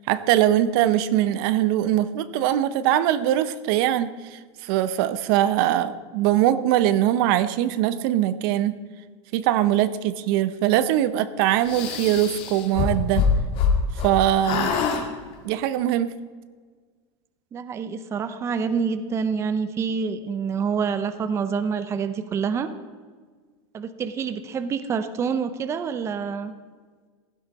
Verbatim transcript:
حتى لو أنت مش من أهله المفروض تبقى أما تتعامل برفق يعني ف ف ف بمجمل إن هم عايشين في نفس المكان في تعاملات كتير فلازم يبقى التعامل فيه رفق ومودة ف دي حاجة مهمة. ده حقيقي الصراحة عجبني جدا يعني في ان هو لفت نظرنا للحاجات دي كلها. طب اقترحيلي بتحبي كرتون وكده ولا؟